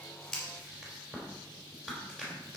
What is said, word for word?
(no speech)